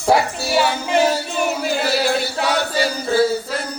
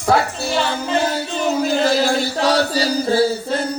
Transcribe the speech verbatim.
சக்தி அன்னைக்கு விளையடிக்க சென்று சென்று